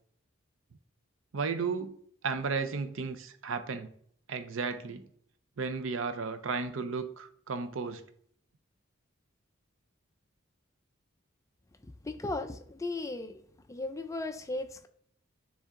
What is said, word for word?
Why do embarrassing things happen exactly when we are uh, trying to look composed? Because the universe hates